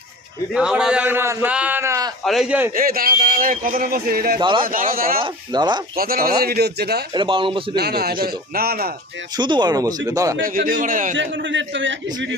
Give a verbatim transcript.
video করা যাবে না না না আরে এই যে এই দাঁড়া দাঁড়া কত নম্বর সিট এটা দাঁড়া দাঁড়া দাঁড়া দাঁড়া কত নম্বর ভিডিও হচ্ছে এটা এটা বারো নম্বর সিট না না না না শুধু বারো নম্বর সিট দাঁড়া ভিডিও করা যাবে না যে কোনো নেট তবে একই ভিডিও